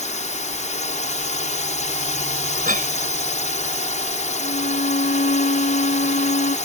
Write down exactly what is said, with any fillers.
(no speech)